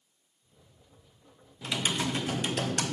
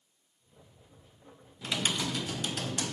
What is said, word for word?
(no speech)